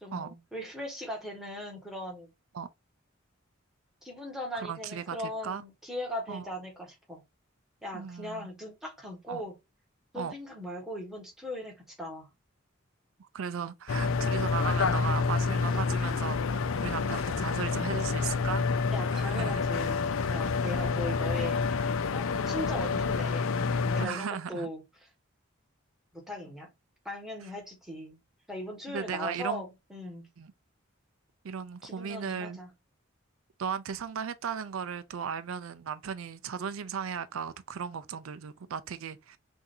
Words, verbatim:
어, 좀 리프레시가 되는 그런 어, 기분 전환이 그런 되는 기회가 될까? 그런 기회가 되지 어, 않을까 싶어. 야, 음, 그냥 눈 딱 어, 감고 돈 어. 생각 말고 이번 주 토요일에 같이 나와. 그래서 둘이서 나가면 너가 맛있는 거 사주면서 우리 남편한테 잔소리 좀 해줄 수 있을까? 야, 당연하지. 야, 내가 거의 너의 어? 친정 언니인데 내가 이런 것도 못하겠냐? 당연히 해주지. 나 이번 근데 주말에 내가 이런, 나와서 음, 이런 기분 전환 좀 고민을 하자. 너한테 상담했다는 거를 또 알면은 남편이 자존심 상해할까 또 그런 걱정들 들고 나 되게